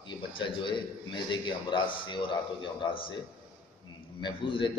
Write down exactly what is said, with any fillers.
ये बच्चा जो है मैदे के अमराज से और आंतों के अमराज से महफूज रहता है।